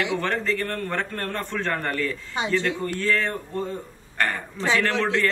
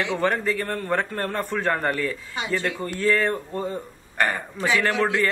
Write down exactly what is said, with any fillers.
देखो वर्क देखिए ma'am, work में हमने फुल जान डाली है। हाँ, ये देखो ये मशीनें मुड़ रही है।